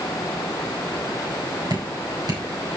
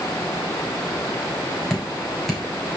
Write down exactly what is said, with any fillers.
(no speech)